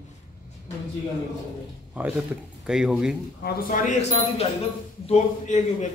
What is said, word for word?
हाँ, तो कई होगी। हाँ, तो सारी एक साथ ही तो दो एक